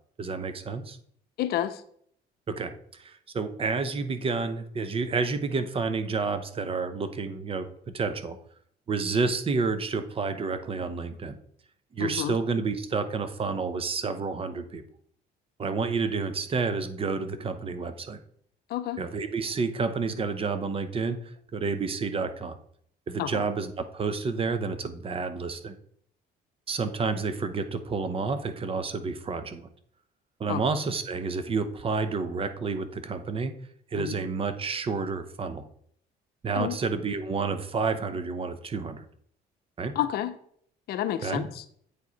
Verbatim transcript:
Does that make sense? It does. Okay. So as you begun as you as you begin finding jobs that are looking, you know, potential, resist the urge to apply directly on LinkedIn. You're Mhm. still gonna be stuck in a funnel with several hundred people. What I want you to do instead is go to the company website. Okay. You know, if A B C company's got a job on LinkedIn, go to A B C dot com. If the Okay. job is not posted there, then it's a bad listing. Sometimes they forget to pull them off. It could also be fraudulent. What I'm Okay. also saying is if you apply directly with the company, it is a Mhm. much shorter funnel. Now, Mm. instead of being one of five hundred, you're one of two hundred, right? Okay. Yeah, that makes Okay. sense.